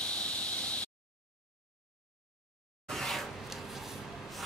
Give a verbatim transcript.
(no speech)